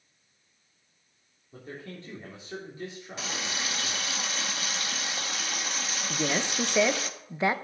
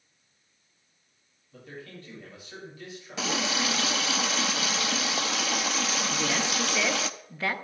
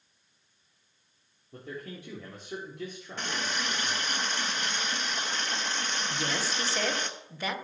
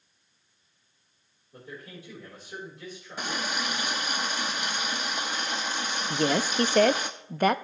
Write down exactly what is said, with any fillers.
But there came to him a certain distrust of his own abilities. Yes, he said that